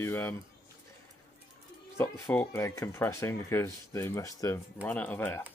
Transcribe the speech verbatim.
You um, stop the fork leg compressing because they must have run out of air.